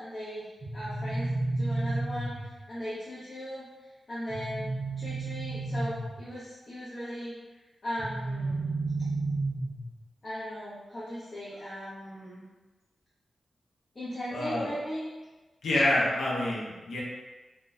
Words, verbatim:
and they uh, friends do another one, and they two two, and then three three. So it was it was really um I don't know how do you say um intensive Uh, maybe. yeah, I mean, yeah,